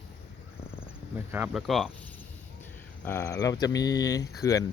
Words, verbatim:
นะครับแล้วก็เราจะมีเขื่อน